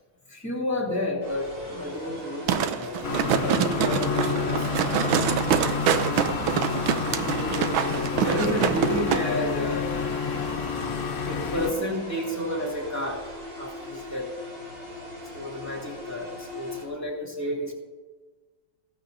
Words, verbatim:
Few are there, but I don't know. What is the movie where uh, a person takes over as a car after his death? So the magic car. So it's more like to save his